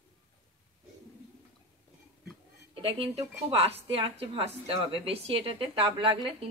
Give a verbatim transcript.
এটা কিন্তু খুব আস্তে আঁচে ভাজতে হবে, বেশি এটাতে তাপ লাগলে